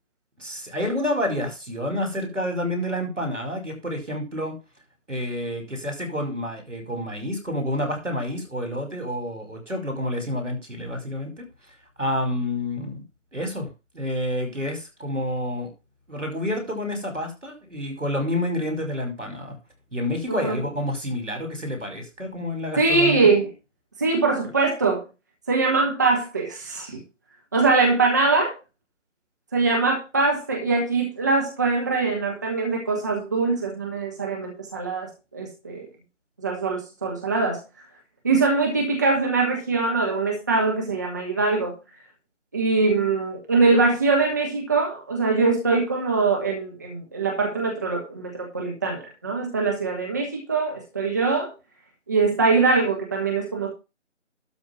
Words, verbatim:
s- ¿Hay alguna variación acerca de, también de la empanada? Que es, por ejemplo, eh, que se hace con, ma- eh, con maíz, como con una pasta de maíz o elote o, o choclo, como le decimos acá en Chile, básicamente. Am, eso, eh, que es como recubierto con esa pasta y con los mismos ingredientes de la empanada. ¿Y en México hay algo Mm, como similar o que se le parezca como en la gastronomía? sí, sí, por supuesto. Se llaman pastes. O sea, la empanada se llama paste y aquí las pueden rellenar también de cosas dulces, no necesariamente saladas, este, o sea, solo, solo saladas. Y son muy típicas de una región o de un estado que se llama Hidalgo. Y mm, en el Bajío de México, o sea, yo estoy como en, en- en la parte metro- metropolitana, ¿no? Está la Ciudad de México, estoy yo, y está Hidalgo, que también es como